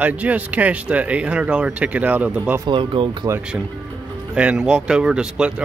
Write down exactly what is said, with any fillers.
I just cashed that eight hundred dollar ticket out of the Buffalo Gold Collection and walked over to split the